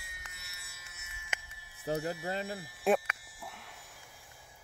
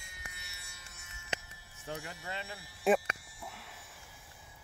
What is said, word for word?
Still good, Brandon? Yep.